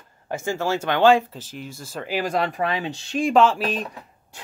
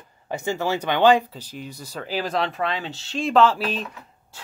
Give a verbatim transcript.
I sent the link to my wife because she uses her Amazon Prime, and she bought me